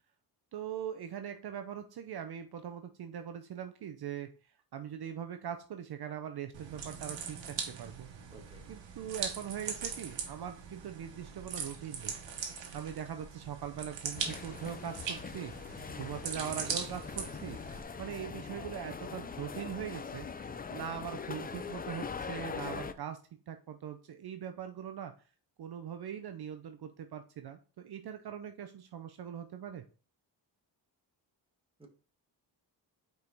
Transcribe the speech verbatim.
তো এখানে একটা ব্যাপার হচ্ছে কি আমি প্রথমত চিন্তা করেছিলাম কি যে আমি যদি এইভাবে কাজ করি সেখানে আমার রেস্টের ব্যাপারটা আরো ঠিক রাখতে পারবো। ওকে। কিন্তু এখন হয়ে গেছে কি আমার কিন্তু নির্দিষ্ট কোনো রুটিন নেই। আমি দেখা যাচ্ছে সকালবেলা ঘুম থেকে উঠেও কাজ করছি, ঘুমাতে যাওয়ার আগেও কাজ করছি। মানে এই বিষয়গুলো এতটা জটিল হয়ে গেছে, না আমার ঘুম ঠিক মতো হচ্ছে, না আমার কাজ ঠিকঠাক মতো হচ্ছে। এই ব্যাপারগুলো না কোনোভাবেই না নিয়ন্ত্রণ করতে পারছি না। তো এটার কারণে কি আসলে সমস্যাগুলো হতে পারে?